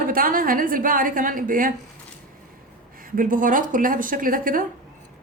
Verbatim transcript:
بتاعنا هننزل بقى عليه كمان بايه، بالبهارات كلها بالشكل ده كده.